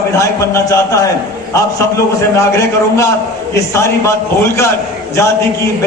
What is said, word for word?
विधायक बनना चाहता है, आप सब लोगों से मैं आग्रह करूंगा कि सारी बात भूलकर जाति की